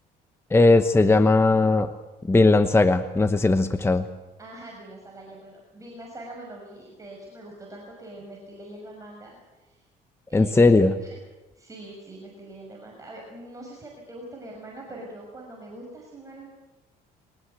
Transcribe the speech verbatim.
Eh, se llama Vinland Saga, no sé si lo has escuchado. Ajá, Vinland Saga ya me lo, Vinland Saga me lo vi, de hecho me gustó tanto que me estoy leyendo el manga. ¿En Eh, serio? sí, sí, me estoy leyendo el manga. A ver, no sé si a ti te gusta leer manga, pero yo cuando me gusta así un anime,